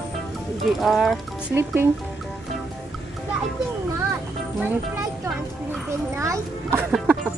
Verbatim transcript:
They are sleeping. But I think not. My flights aren't sleeping night.